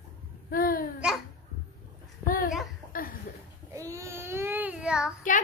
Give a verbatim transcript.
क्या